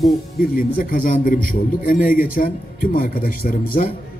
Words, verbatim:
bu birliğimize kazandırmış olduk. Emeğe geçen tüm arkadaşlarımıza